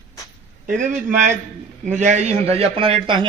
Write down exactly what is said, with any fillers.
ਇਹਦੇ ਵਿੱਚ ਮੈਂ ਨਜਾਇਜ਼ ਹੀ ਹੁੰਦਾ ਜੀ, ਆਪਣਾ ਰੇਟ ਤਾਂ ਹੀ